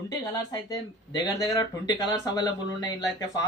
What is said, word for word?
Twenty colours అయితే దగ్గర దగ్గర ట్వంటీ కలర్స్ అవైలబుల్ ఉన్నాయి. ఇంట్లో అయితే